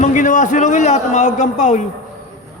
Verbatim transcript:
Ang ginawa si Ruel at tumawag kang Paul.